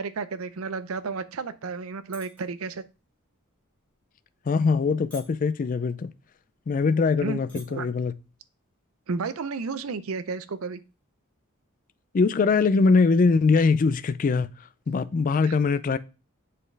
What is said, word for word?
America के देखने लग जाता हूँ, अच्छा लगता है भाई, मतलब एक तरीके से। हाँ हाँ, वो तो काफी सही चीज है फिर तो। मैं भी ट्राई हम्म, करूंगा फिर तो ये वाला। भाई तुमने यूज नहीं किया क्या इसको कभी? यूज करा है लेकिन मैंने with in India he use किया। बा, बाहर का मैंने ट्राई